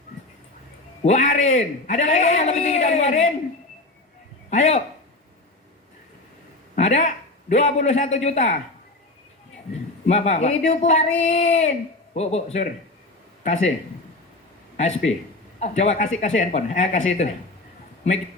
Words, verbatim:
Warin. Ada lagi yang lebih tinggi dari Warin? Ayo. Ada dua puluh satu juta. Maaf, Pak. Hidup Warin. Bu, Bu, sur. Kasih. S P. Coba kasih kasih handphone. Eh, kasih itu. Mic.